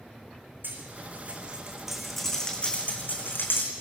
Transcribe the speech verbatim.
(no speech)